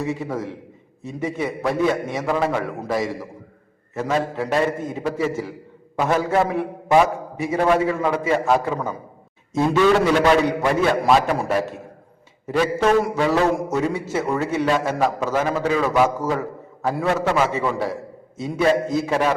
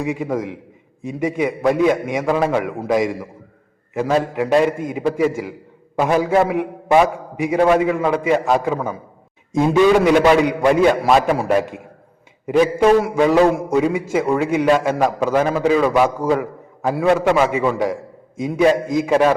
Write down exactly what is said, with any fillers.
ഉപയോഗിക്കുന്നതിൽ ഇന്ത്യക്ക് വലിയ നിയന്ത്രണങ്ങൾ ഉണ്ടായിരുന്നു. എന്നാൽ രണ്ടായിരത്തി ഇരുപത്തിയഞ്ചിൽ പഹൽഗാമിൽ പാക് ഭീകരവാദികൾ നടത്തിയ ആക്രമണം ഇന്ത്യയുടെ നിലപാടിൽ വലിയ മാറ്റമുണ്ടാക്കി. രക്തവും വെള്ളവും ഒരുമിച്ച് ഒഴുകില്ല എന്ന പ്രധാനമന്ത്രിയുടെ വാക്കുകൾ അന്വർത്ഥമാക്കിക്കൊണ്ട് ഇന്ത്യ ഈ കരാർ